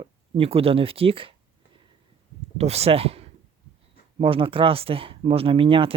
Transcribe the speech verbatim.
нікуди не втік, то все. Можна красти, можна міняти.